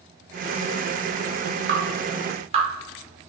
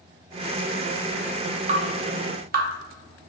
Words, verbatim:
(no speech)